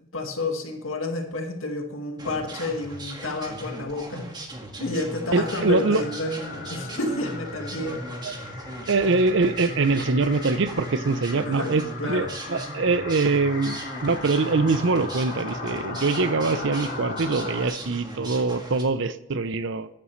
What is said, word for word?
pasó cinco horas después y te vio con un parche y un tabaco en la boca y ya te estabas convirtiendo en Metal Gear. Eh, eh, en el señor Metal Gear, porque es un señor, no, es, eh, eh, no pero él, él mismo lo cuenta, dice, yo llegaba así a mi cuarto y lo veía así todo, todo destruido,